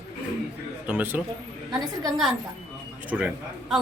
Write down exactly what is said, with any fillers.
ತಮ್ಮ ಹೆಸರು? ನನ್ನ ಹೆಸರು ಗಂಗಾ ಅಂತ. ಸ್ಟೂಡೆಂಟ್.